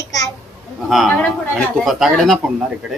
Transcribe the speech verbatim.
हा आणि तू फटाकडे ना फोडणार इकडे.